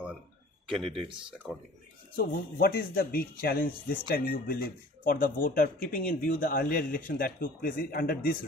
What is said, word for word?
our candidates accordingly. So what is the big challenge this time, you believe, for the voter, keeping in view the earlier election that took place under this